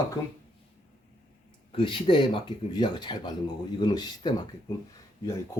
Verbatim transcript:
그만큼 그 시대에 맞게끔 위약을 잘 바른 거고, 이거는 시대에 맞게끔 위약이